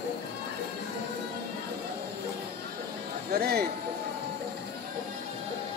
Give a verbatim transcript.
करें।